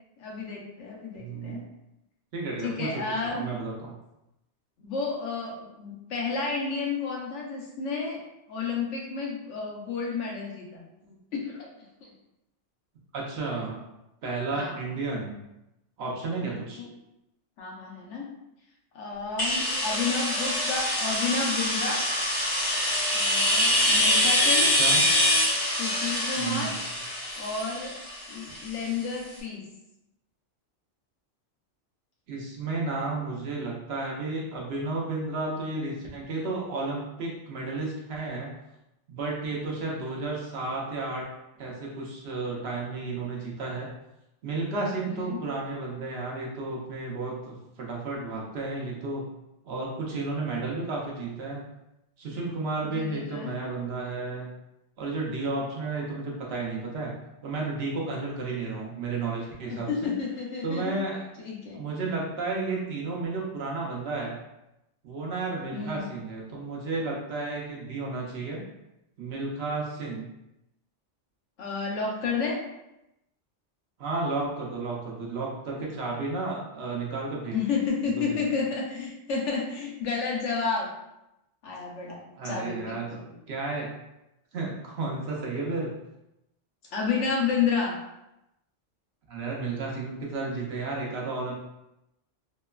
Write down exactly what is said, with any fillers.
अभी देखते हैं, अभी देखते हम्म, हैं। ठीक है ठीक है, ठीक है। पूछो पूछो, अब मैं बताता हूँ। वो अ, पहला इंडियन कौन था जिसने ओलंपिक में गोल्ड मेडल जीता? अच्छा, पहला हाँ। इंडियन। ऑप्शन है क्या कुछ? हाँ हाँ, है ना। अ, अभिनव गुप्ता, अभिनव बिंद्रा, और मिल्खा सिंह, अच्छा। सुशील कुमार, हम्म और लेंडर पीस। इसमें ना मुझे लगता है अभी अभिनव बिंद्रा तो ये रिसेंटली तो ओलंपिक मेडलिस्ट है, बट ये तो शायद दो हज़ार सात या आठ ऐसे कुछ टाइम में इन्होंने जीता है। मिल्खा सिंह तो हम्म। पुराने बंदे हैं यार, ये तो अपने बहुत फटाफट भागते हैं ये तो। और कुछ इन्होंने मेडल भी काफी जीता है। सुशील कुमार भी जीते तो एकदम है। नया बंदा है। और ये जो डी ऑप्शन है ये तो मुझे पता ही नहीं पता है। तो मैं तो डी को कंसिडर कर ही नहीं रहा हूँ मेरे नॉलेज के हिसाब से। तो ठीक मैं है। मुझे लगता है ये तीनों में जो पुराना बंदा है वो ना यार मिल्खा हम्म। सिंह है, तो मुझे लगता है कि बी होना चाहिए, मिल्खा सिंह। लॉक कर दें? हाँ लॉक कर दो, लॉक कर दो, लॉक करके चाबी ना अ, निकाल के फेंक दो सीधा। गलत जवाब। आया बेटा, अरे चाबी फेंक यार, दो। क्या है? कौन सा सही है फिर? अभिनव बिंद्रा। अरे यार मिल्खा सिंह भी कितने सारे जीते हैं यार, एक आधा ओलंपिक